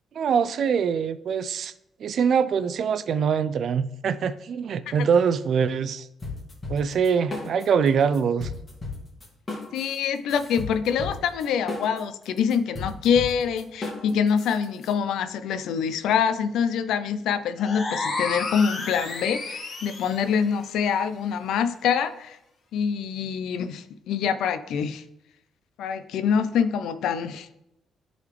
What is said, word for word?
No, sí, pues, y si no, pues decimos que no entran. Entonces, pues, pues sí, hay que obligarlos. Sí, es lo que, porque luego están medio aguados, que dicen que no quieren y que no saben ni cómo van a hacerle su disfraz. Entonces yo también estaba pensando pues en tener como un plan B de ponerles, no sé, algo, una máscara y, y ya para que, para que no estén como tan,